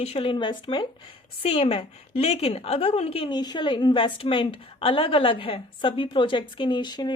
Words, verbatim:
initial investment same है, लेकिन अगर उनकी इनिशियल इन्वेस्टमेंट अलग अलग है, सभी प्रोजेक्ट्स की इनिशियल